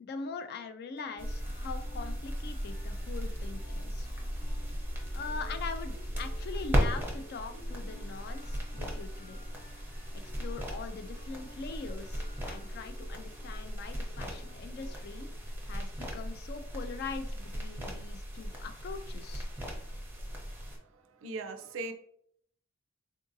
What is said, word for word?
the more I realize how complicated the whole thing is. Uh, and I would actually love to talk to the nonce with you today, explore all the different layers, and try to understand why the fashion industry has become so polarized between these two approaches. Yeah, say